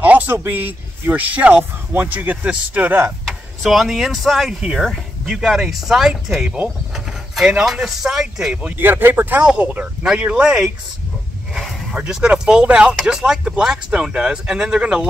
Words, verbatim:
also be your shelf once you get this stood up. So on the inside here, you got a side table, and on this side table, you got a paper towel holder. Now your legs are just gonna fold out just like the Blackstone does, and then they're gonna